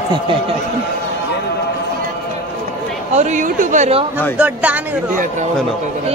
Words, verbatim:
ಅವರು ಯೂಟ್ಯೂಬರು, ದೊಡ್ಡ